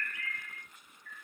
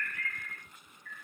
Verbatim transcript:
(no speech)